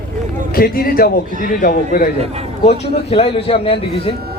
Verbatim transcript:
খেতিৰে যাব খেতিৰে যাব কৈ ৰাইজে কচুনো খেলাই লৈছে আপুনি দেখিছে